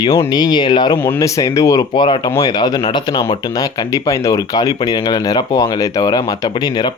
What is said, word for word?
நீங்கள் எல்லாரும் ஒன்று சேர்ந்து ஒரு போராட்டமோ ஏதாவது நடத்தினா மட்டும்தான் கண்டிப்பாக இந்த ஒரு காலி பணியிடங்களை நிரப்புவாங்களே தவிர மற்றபடி நிரப்ப